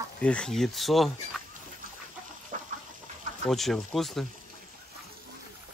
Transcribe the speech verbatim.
Их яйцо очень вкусное.